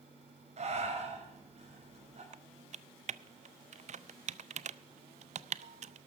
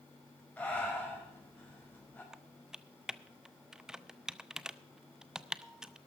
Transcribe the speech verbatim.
(no speech)